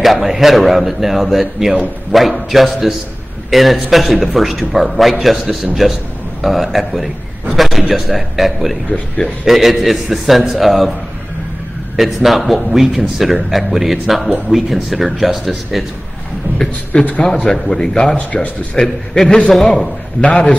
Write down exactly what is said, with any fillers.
got my head around it now that, you know, right justice, and especially the first two part, right justice and just uh, equity, especially just e equity. Just, yes. it, it's, it's the sense of, it's not what we consider equity, it's not what we consider justice, it's It's, it's God's equity, God's justice, and, and His alone, not as